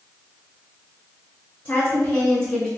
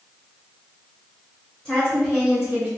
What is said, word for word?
Tad companions give